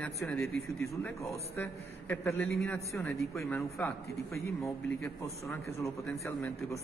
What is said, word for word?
l'eliminazione dei rifiuti sulle coste e per l'eliminazione di quei manufatti, di quegli immobili che possono anche solo potenzialmente costituire